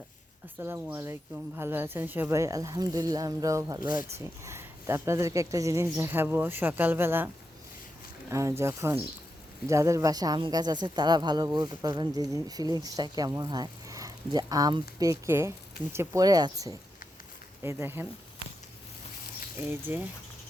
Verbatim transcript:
আসসালামু আলাইকুম, ভালো আছেন সবাই? আলহামদুলিল্লাহ, আমরাও ভালো আছি। তো আপনাদেরকে একটা জিনিস দেখাবো। সকালবেলা যখন যাদের বাসায় আম গাছ আছে তারা ভালো বলতে পারবেন যে ফিলিংসটা কেমন হয়, যে আম পেকে নিচে পড়ে আছে। এই দেখেন, এই যে